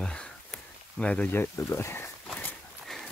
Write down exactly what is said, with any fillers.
Này là vậy được rồi.